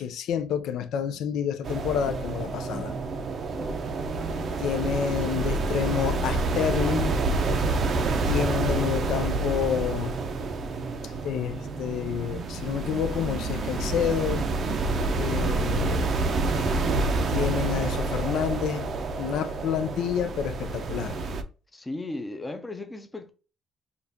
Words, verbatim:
que siento que no ha estado encendido esta temporada como la pasada. Tienen de extremo a Sterling, tienen de medio campo, este, si no me equivoco, Moisés Caicedo, eh, tienen a Enzo Fernández, una plantilla pero espectacular. Sí, a mí me pareció que es espectacular.